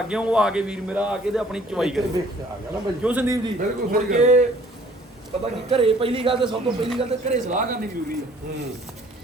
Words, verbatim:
ਅੱਗੇ ਉਹ ਆ ਕੇ ਵੀਰ ਮੇਰਾ ਆ ਕੇ ਤੇ ਆਪਣੀ ਚਵਾਈ ਕਰੇ ਕਿਉਂ ਸੰਦੀਪ ਜੀ ਮੁੜ ਕੇ ਪਤਾ ਕੀ ਘਰੇ ਪਹਿਲੀ ਗੱਲ ਤੇ ਸਭ ਤੋਂ ਪਹਿਲੀ ਗੱਲ ਤੇ ਘਰੇ ਸਲਾਹ ਕਰਨੀ ਜ਼ਰੂਰੀ ਹੈ